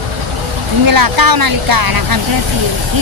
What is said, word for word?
ถึงเวลาเก้านาฬิกานะคะเพื่อนๆ